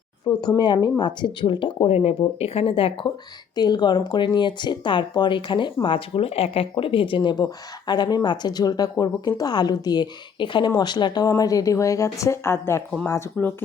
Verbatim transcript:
প্রথমে আমি মাছের ঝোলটা করে নেব। এখানে দেখো তেল গরম করে নিয়েছি, তারপর এখানে মাছগুলো এক এক করে ভেজে নেব। আর আমি মাছের ঝোলটা করব কিন্তু আলু দিয়ে। এখানে মশলাটাও আমার রেডি হয়ে গেছে। আর দেখো মাছগুলো